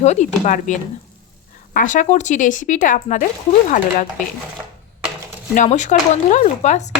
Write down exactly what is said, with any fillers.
দিতে পারবেন। আশা করছি রেসিপিটা আপনাদের খুবই ভালো লাগবে। নমস্কার বন্ধুরা, রূপাস